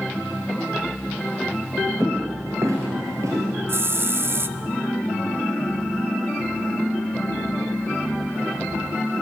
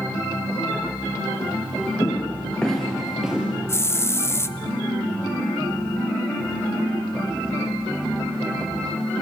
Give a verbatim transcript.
(no speech)